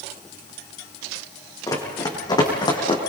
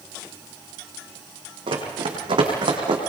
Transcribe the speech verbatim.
(no speech)